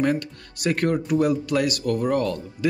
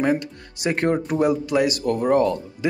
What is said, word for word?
Secure twelfth place overall. This